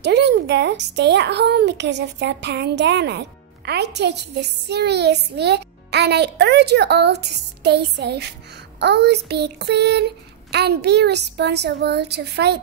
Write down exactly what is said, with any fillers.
During the stay at home because of the pandemic, I take this seriously and I urge you all to stay safe. Always be clean and be responsible to fight